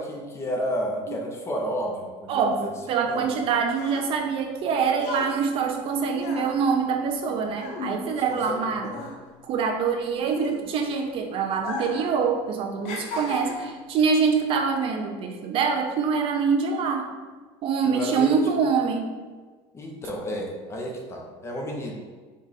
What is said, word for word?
que, que, era, que era de fora, óbvio. Óbvio, pela quantidade a gente já sabia que era, e lá no Stories você consegue ver o nome da pessoa, né? Aí fizeram lá uma curadoria e viram que tinha gente, porque lá no interior, o pessoal todo mundo se conhece, tinha gente que tava vendo o perfil dela que não era nem de lá. Homem, tinha muito homem. Então, é, aí é que tá. É um menino.